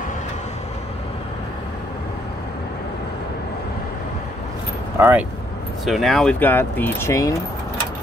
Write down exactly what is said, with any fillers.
All right, so now we've got the chain